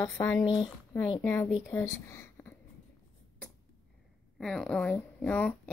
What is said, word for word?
off on me right now because I don't really know.